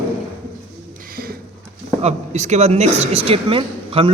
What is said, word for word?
अब इसके बाद नेक्स्ट स्टेप में हम